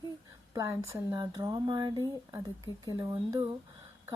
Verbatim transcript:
ಪ್ಲಾಂಟ್ಸನ್ನು draw ಮಾಡಿ ಅದಕ್ಕೆ ಕೆಲವೊಂದು